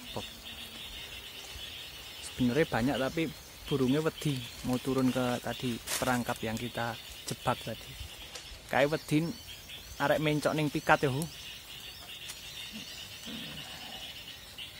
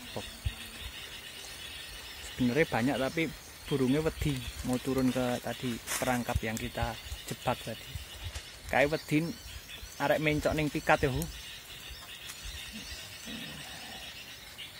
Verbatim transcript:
Sebenarnya banyak tapi burungnya wedi mau turun ke tadi perangkap yang kita jebak tadi. Kayak wedi arek mencok ning pikat ya.